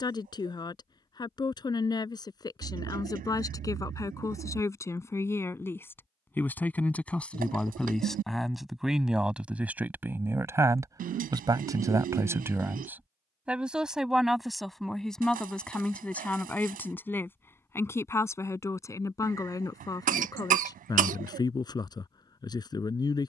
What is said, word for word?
studied too hard, had brought on a nervous affliction and was obliged to give up her course at Overton for a year at least. He was taken into custody by the police and, the Green Yard of the district being near at hand, was backed into that place of durance. There was also one other sophomore whose mother was coming to the town of Overton to live and keep house for her daughter in a bungalow not far from the college. Round in a feeble flutter, as if they were newly